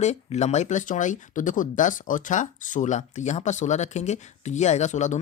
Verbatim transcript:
लंबाई प्लस चौड़ाई, तो देखो दस और छः सोलह, तो यहाँ पर सोलह रखेंगे तो ये आएगा सोलह दोनों